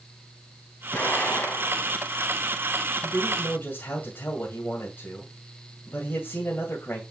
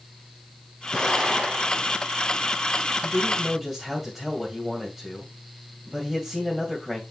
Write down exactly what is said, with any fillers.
He didn't know just how to tell what he wanted to, but he had seen another crank